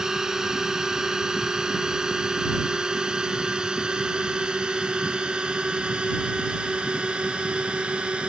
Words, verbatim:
(no speech)